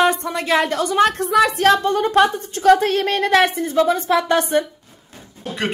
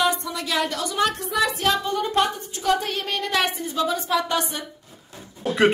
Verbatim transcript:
Sana geldi. O zaman kızlar siyah balonu patlatıp çikolata yemeye ne dersiniz? Babanız patlasın. Çok kötü.